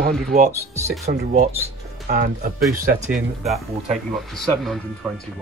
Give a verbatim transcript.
one hundred watts, six hundred watts, and a boost setting that will take you up to seven hundred twenty watts.